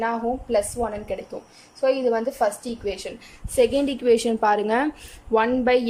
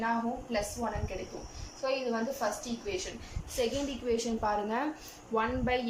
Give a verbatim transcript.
ஆகும் ப்ளஸ் ஒன்னு கிடைக்கும். ஸோ இது வந்து ஃபர்ஸ்ட் ஈக்குவேஷன். செகண்ட் ஈக்குவேஷன் பாருங்கள், ஒன் பை